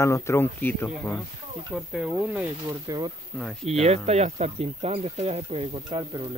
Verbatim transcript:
A los tronquitos. Pues. Aquí corté una y aquí corté otra. Y esta ya está pintando, esta ya se puede cortar, pero le